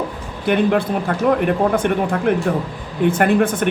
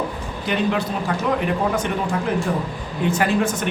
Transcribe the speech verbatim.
Ten inverse তোমার থাকলো, এটা কট আছে এটা তোমার থাকলো, এটা দিতে হবে। এই সাইন ইনভার্স আছে